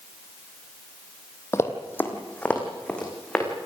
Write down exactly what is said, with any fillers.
(no speech)